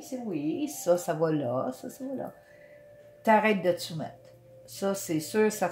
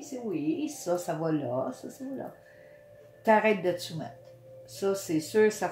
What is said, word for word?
Oui, ça, ça va là, ça, ça va là. T'arrêtes de te soumettre. Ça, c'est sûr, ça